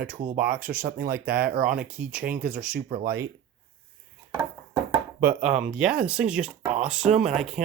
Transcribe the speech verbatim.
a toolbox or something like that, or on a keychain because they're super light. But um, yeah, this thing's just awesome, and I can't